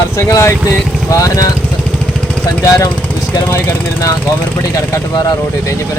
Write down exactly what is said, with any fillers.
വർഷങ്ങളായിട്ട് വാഹന സഞ്ചാരം ദുഷ്കരമായി കിടന്നിരുന്ന ഗോമരപ്പടി കടക്കാട്ടുപാറ റോഡ് തേഞ്ഞിപ്പലം